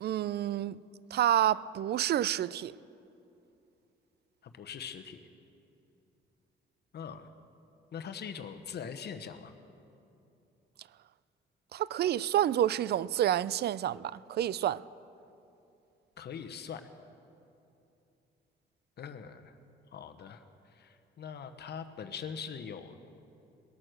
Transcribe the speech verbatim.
嗯，它不是实体。它不是实体。嗯，那它是一种自然现象吗？它可以算作是一种自然现象吧，可以算。可以算。嗯，好的。那它本身是有